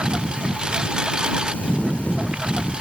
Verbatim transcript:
(no speech)